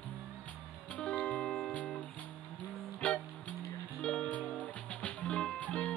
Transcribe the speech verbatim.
(no speech)